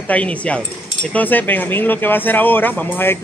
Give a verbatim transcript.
Está iniciado. Entonces Benjamín lo que va a hacer ahora, vamos a ver